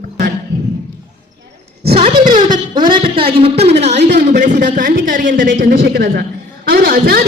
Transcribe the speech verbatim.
ಸ್ವಾತಂತ್ರ್ಯ ಹೋರಾಟಕ್ಕಾಗಿ ಮೊಟ್ಟ ಮೊದಲ ಆಯುಧವನ್ನು ಬಳಸಿದ ಕ್ರಾಂತಿಕಾರಿ ಎಂದರೆ ಚಂದ್ರಶೇಖರ್ ಆಜಾದ್. ಅವರು ಆಜಾದ್